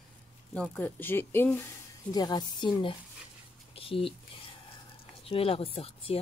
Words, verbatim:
Donc euh, j'ai une des racines qui, je vais la ressortir.